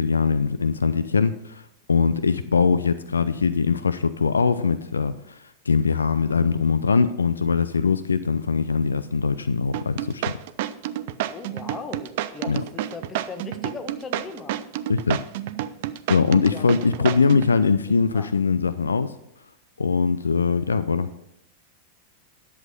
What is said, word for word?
Filiale in, in Saint-Étienne und ich baue jetzt gerade hier die Infrastruktur auf mit äh, GmbH, mit allem drum und dran und sobald das hier losgeht, dann fange ich an, die ersten Deutschen auch einzustellen. Oh wow, ja, das ist, da bist du ein richtiger Unternehmer. Richtig. Ja, und ich, ich probiere mich halt in vielen verschiedenen Sachen aus und äh, ja, voilà.